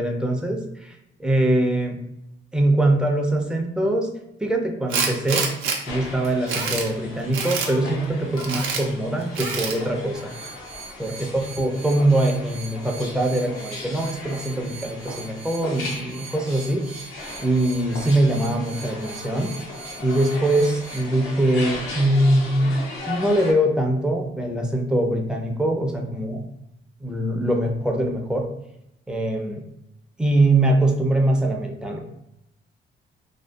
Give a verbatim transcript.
Entonces, eh, en cuanto a los acentos, fíjate, cuando empecé, me gustaba el acento británico, pero siento que fue más por moda que por otra cosa. Porque to- to- todo el mundo en, en mi facultad era como de que no, es que el acento británico es el mejor y, y cosas así. Y sí me llamaba mucho la atención. Y después dije, "Mm, no le veo tanto el acento británico, o sea, como lo mejor de lo mejor. Eh, y me acostumbré más al americano.